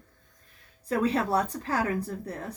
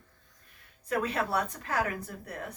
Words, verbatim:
So we have lots of patterns of this.